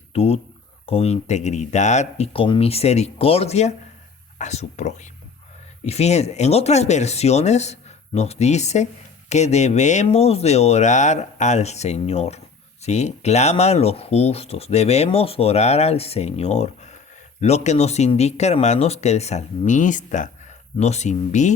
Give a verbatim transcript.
rectitud, con integridad y con misericordia a su prójimo. Y fíjense, en otras versiones nos dice que debemos de orar al Señor, ¿sí? Claman los justos, debemos orar al Señor. Lo que nos indica, hermanos, que el salmista nos invita